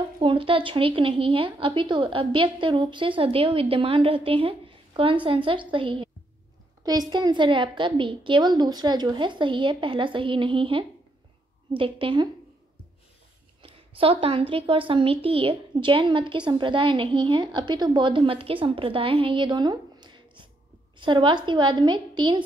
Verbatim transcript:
पूर्णतः क्षणिक नहीं है, अपितु तो अव्यक्त रूप से सदैव विद्यमान रहते हैं। कौन सा आंसर सही है? तो इसका आंसर है आपका बी, केवल दूसरा जो है सही है, पहला सही नहीं है। देखते हैं, सौतांत्रिक और सम्मितीय जैन मत के संप्रदाय नहीं हैं, अपितु तो बौद्ध मत के संप्रदाय हैं। ये दोनों सर्वास्तिवाद में तीन